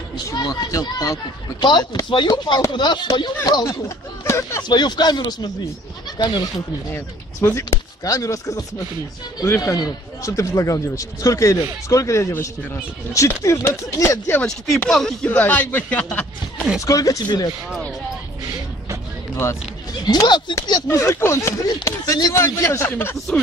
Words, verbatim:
Из чего? Хотел палку покидать. Палку? Свою палку, да? Свою палку? Свою в камеру смотри. В камеру смотри. Нет. Смотри. В камеру, сказал, смотри. Смотри в камеру. Что ты предлагал девочке? Сколько ей лет? Сколько лет девочке? четырнадцать лет. четырнадцать лет, девочки, ты и палки кидаешь. Ай, блядь. Сколько тебе лет? двадцать. двадцать лет, мужик, он, смотри, с девочками тусует.